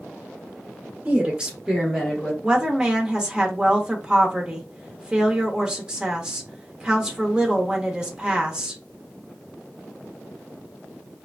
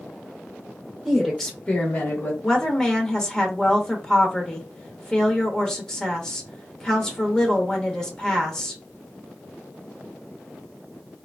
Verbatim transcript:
He had experimented with. Whether man has had wealth or poverty, failure or success, counts for little when it is past.